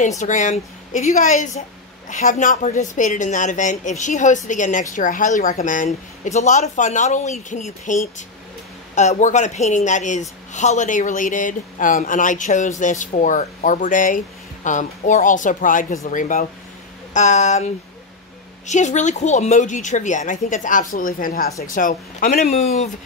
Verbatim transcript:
Instagram. If you guys have not participated in that event, if she hosts it again next year, I highly recommend. It's a lot of fun. Not only can you paint, uh, work on a painting that is holiday related, um, and I chose this for Arbor Day, um, or also Pride because of the rainbow. Um, she has really cool emoji trivia, and I think that's absolutely fantastic. So I'm going to move